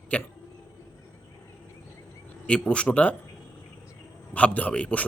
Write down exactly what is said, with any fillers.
কেন? এই প্রশ্নটা ভাবতে হবে। এই প্রশ্ন